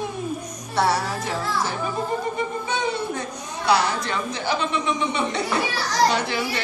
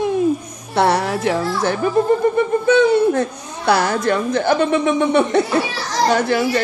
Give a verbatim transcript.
大将在，不不不不不不不，大将在，啊不不不不不，大将在。